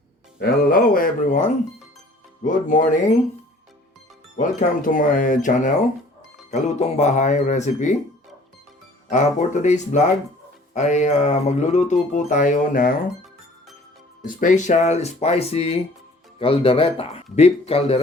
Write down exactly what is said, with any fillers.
Hello everyone, good morning. Welcome to my channel, Kalutong Bahay Recipe. Uh, for today's vlog ay uh, magluluto po tayo ng special spicy caldereta, beef caldereta.